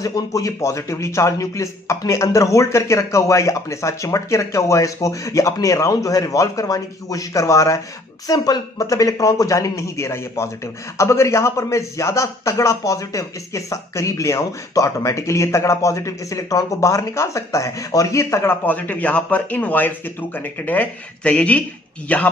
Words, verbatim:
उनको ये positively charge nucleus अपने अंदर होल्ड करके रखा हुआ है या अपने साथ चिमट के रखा हुआ है इसको, या अपने अराउंड जो है रिवॉल्व करवाने की कोशिश करवा रहा है, सिंपल मतलब इलेक्ट्रॉन को जाने नहीं दे रहा है ये पॉजिटिव। अब अगर यहां पर मैं ज्यादा तगड़ा पॉजिटिव इसके करीब ले आऊं तो ऑटोमेटिकली ये तगड़ा पॉजिटिव इस इलेक्ट्रॉन को बाहर निकाल सकता है, और ये तगड़ा पॉजिटिव यहां पर इन वायर्स के थ्रू कनेक्टेड है। चाहिए जी यहां